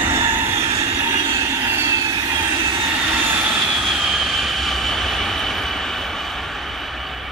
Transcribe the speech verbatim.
(no speech)